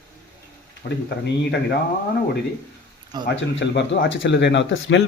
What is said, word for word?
ನೋಡಿ ಈ ಥರ ನೀಟಾಗಿ ನಿಧಾನ ಹೊಡಿರಿ, ಆಚೆ ಚೆಲ್ಲಬಾರ್ದು. ಆಚೆ ಚೆಲ್ಲಿದ್ರೆ ಏನಾಗುತ್ತೆ, ಸ್ಮೆಲ್